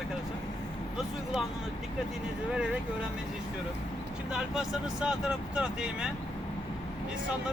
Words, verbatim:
Arkadaşlar nasıl uygulandığını dikkatinizi vererek öğrenmenizi istiyorum. Şimdi Alparslan'ın sağ tarafı bu taraf değil mi? İnsanların